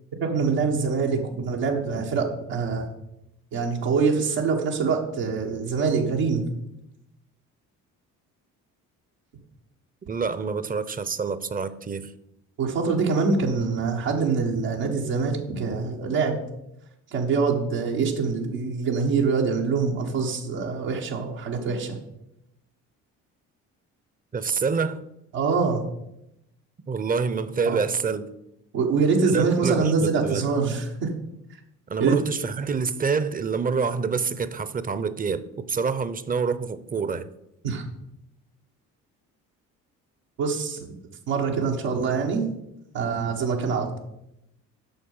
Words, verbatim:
الفكرة كنا بنلعب الزمالك وكنا بنلعب فرق آه يعني قوية في السلة، وفي نفس الوقت آه زمالك غريم. لا، ما بتفرجش على السلة بسرعة كتير. والفترة دي كمان كان حد من ال- نادي الزمالك آه لاعب كان بيقعد آه، يشتم الجماهير ويقعد يعمل لهم ألفاظ آه، وحشة وحاجات وحشة. ده في السلة؟ اه. والله ما متابع آه. السلة. و- ويا ريت زي ما الزمالك بقول لك مثلا مش نزل واخد بالي. اعتذار. انا يا ما روحتش ريت. في حياتي الاستاد الا مرة واحدة بس، كانت حفلة عمرو دياب، وبصراحة مش ناوي اروح في الكورة يعني. بص، في مرة كده إن شاء الله يعني آه، أعزمك أنا على